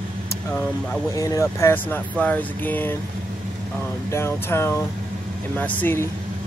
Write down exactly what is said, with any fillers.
Um, I ended up passing out flyers again um, downtown in my city.